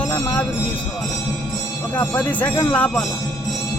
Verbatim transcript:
నాలుగు తీసుకోవాలి, ఒక పది సెకండ్లు ఆపాలి.